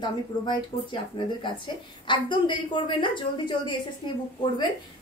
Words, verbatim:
আমি প্রোভাইড করছি আপনাদের কাছে। একদম দেরি করবেন না, জলদি জলদি এসএস নিয়ে বুক করবেন।